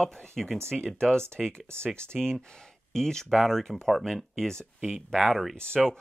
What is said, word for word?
Up, you can see it does take sixteen. Each battery compartment is eight batteries. So